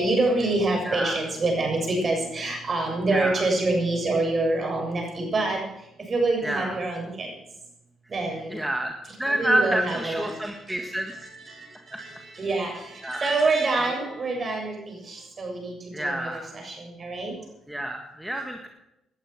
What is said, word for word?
you don't really have Yeah. patience with them. It's because um, they're Yeah. just your niece or your um, nephew. But if you're going to have Yeah. your own kids, then Yeah. Then you I'll will have to have a show lot. some patience. Yeah. So Yeah. we're done. We're done, Ritesh. So we need to do another Yeah. session. All right. Yeah. Yeah. We'll